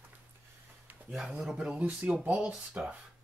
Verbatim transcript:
You have a little bit of Lucille Ball stuff.